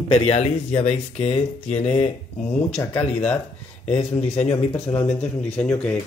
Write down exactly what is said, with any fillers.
Imperialis ya veis que tiene mucha calidad. Es un diseño, a mí personalmente es un diseño que,